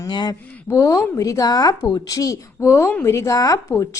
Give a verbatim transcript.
ஓம் முருகா போற்றி, ஓம் முருகா போற்றி.